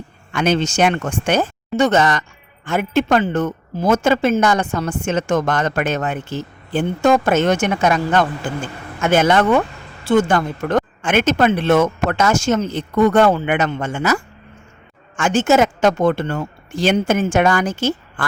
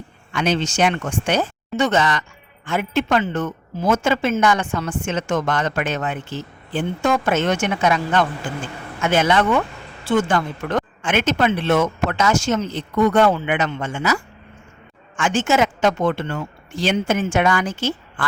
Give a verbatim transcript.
అనే విషయానికి వస్తే, ముందుగా అరటిపండు మూత్రపిండాల సమస్యలతో బాధపడే వారికి ఎంతో ప్రయోజనకరంగా ఉంటుంది. అది ఎలాగో చూద్దాం ఇప్పుడు. అరటిపండులో పొటాషియం ఎక్కువగా ఉండడం వలన అధిక రక్తపోటును నియంత్రించడానికి,